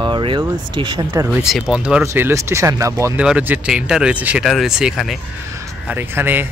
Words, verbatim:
Railway স্টেশনটা রয়েছে, Vande Bharat railway station না, বন্দে ভারত যে ট্রেনটা রয়েছে সেটা রয়েছে এখানে। আর এখানে